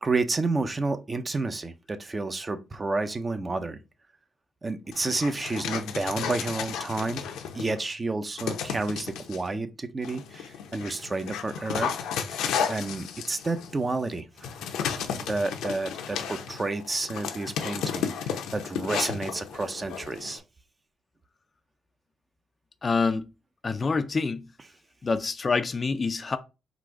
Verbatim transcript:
creates an emotional intimacy that feels surprisingly modern. And it's as if she's not bound by her own time, yet she also carries the quiet dignity and restraint of her era. And it's that duality that, that, that portrays uh, this painting that resonates across centuries. And another thing that strikes me is how,